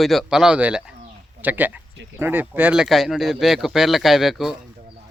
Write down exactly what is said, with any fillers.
ಇದು ಪಲಾವ್ದು ಎಲೆ ಚಕ್ಕೆ ನೋಡಿ, ಪೇರ್ಲೆಕಾಯಿ ನೋಡಿ, ಬೇಕು ಪೇರ್ಲೆಕಾಯಿ ಬೇಕು,